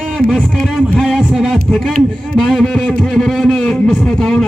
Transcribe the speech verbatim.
መስከረም ሃያ ሰባት ቀን ማህበረ ኬብሮን ምስረታውን